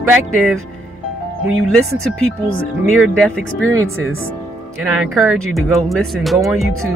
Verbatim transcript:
perspective when you listen to people's near-death experiences. And I encourage you to go listen, go on YouTube.